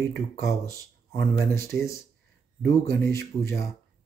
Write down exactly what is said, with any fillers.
to cows. On Wednesdays, do Ganesh Puja